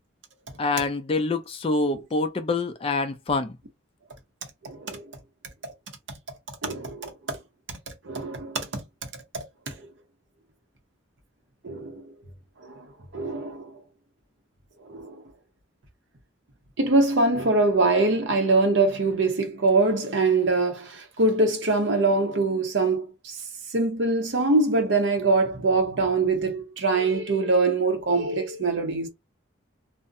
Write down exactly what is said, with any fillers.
and they look so portable and fun. It was fun for a while. I learned a few basic chords and uh, could strum along to some simple songs, but then I got bogged down with it trying to learn more complex melodies.